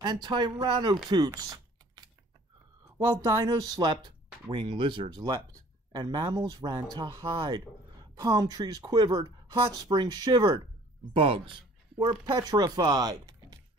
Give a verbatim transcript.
and Tyrannotoots. While dinos slept, winged lizards leapt, and mammals ran to hide. Palm trees quivered, hot springs shivered, bugs were petrified.